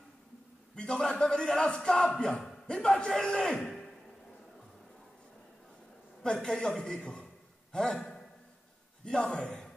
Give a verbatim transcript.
Vi dovrebbe venire la scabbia, imbecilli! Perché io vi dico, eh? Yahweh